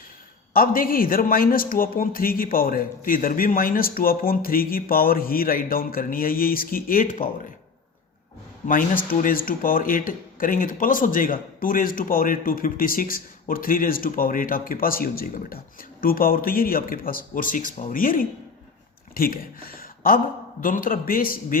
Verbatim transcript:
अब देखिए इधर माइनस टू अपॉन थ्री की पावर है, तो इधर भी माइनस टू अपॉन थ्री की पावर ही राइट डाउन करनी है। ये इसकी एट पावर है, minus two raise to power eight करेंगे तो प्लस हो जाएगा, to raise to power eight to fifty six और three raise to power eight आपके पास ही हो जाएगा बेटा। टू पावर तो ये रही आपके पास और सिक्स पावर ये रही, ठीक है। अब दोनों तरफ बेस